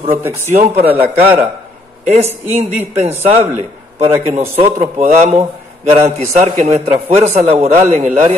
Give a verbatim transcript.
protección para la cara es indispensable para que nosotros podamos garantizar que nuestra fuerza laboral en el área